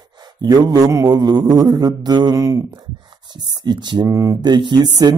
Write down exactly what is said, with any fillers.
Yolum olurdun içimdeki sen.